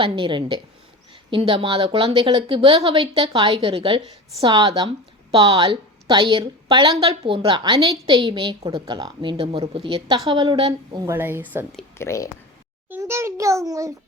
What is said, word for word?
பன்னிரண்டு. இந்த மாத குழந்தைகளுக்கு வேக வைத்த காய்கறிகள், சாதம், பால், தயிர், பழங்கள் போன்ற அனைத்தையுமே கொடுக்கலாம். மீண்டும் ஒரு புதிய தகவலுடன் உங்களை சந்திக்கிறேன். இந்த வீடியோ உங்களுக்கு